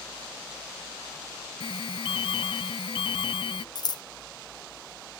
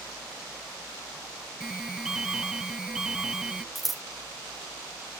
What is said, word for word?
(no speech)